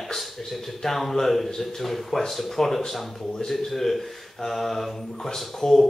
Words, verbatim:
Is it to download? Is it to request a product sample? Is it to um, request a call